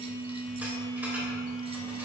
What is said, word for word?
(no speech)